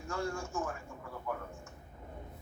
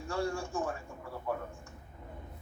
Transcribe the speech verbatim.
no lo tuvo en estos protocolos.